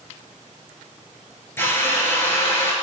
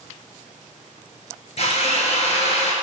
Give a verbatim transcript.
(no speech)